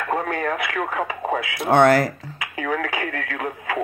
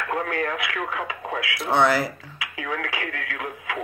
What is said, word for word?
Let me ask you a couple questions. All right. You indicated you live